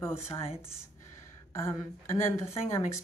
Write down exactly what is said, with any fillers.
both sides. Um, and then the thing I'm expecting